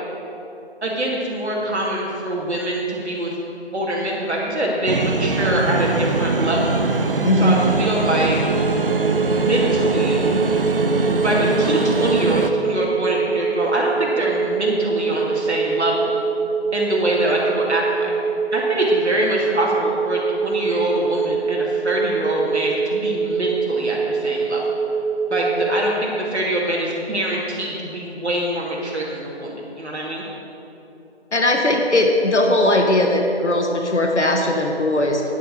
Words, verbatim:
again, it's more common for women to be with older men because, like you said, they mature at a different level. So I feel like mentally, like the two twenty-year-olds, twenty-year-old boy and twenty-year-old girl, I don't think they're mentally on the same level in the way that like people act like. I think it's very much possible for a twenty-year-old woman and a thirty-year-old man to be mentally at the same level. Like the, I don't think the thirty-year-old man is guaranteed to be way more mature than the woman. You know what I mean? And I think it, the whole idea that girls mature faster than boys